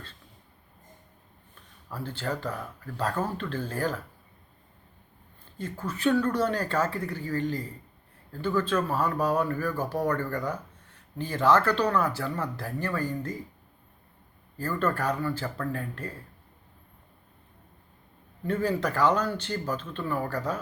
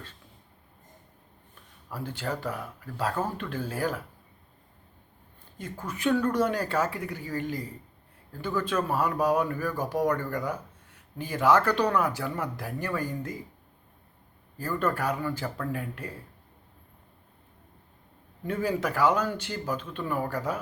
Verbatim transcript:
అందుచేత అది భగవంతుడి లీల. ఈ కుష్చండు అనే కాకి దగ్గరికి వెళ్ళి, ఎందుకు వచ్చావు మహానుభావ, నువ్వే గొప్పవాడివి కదా, నీ రాకతో నా జన్మ ధన్యమైంది, ఏమిటో కారణం చెప్పండి అంటే, నువ్వు ఇంతకాలం నుంచి బతుకుతున్నావు కదా,